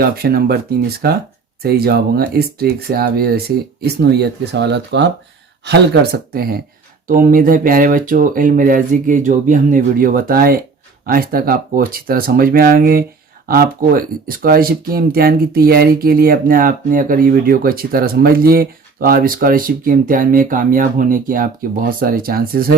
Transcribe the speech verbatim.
Option number तीन इसका सही जवाब होगा। इस ट्रिक से आप ऐसे इस नोइयत के सवालों को आप हल कर सकते हैं। तो उम्मीद है प्यारे बच्चों इल्म रियाजी के जो भी हमने वीडियो बताए आज तक आपको अच्छी तरह समझ में आएंगे। आपको स्कॉलरशिप के इम्तिहान की तैयारी के लिए अपने आपने अगर ये वीडियो को अच्छी तरह समझ लिए तो आप स्कॉलरशिप के इम्तिहान में कामयाब होने के आपके बहुत सारे चांसेस है।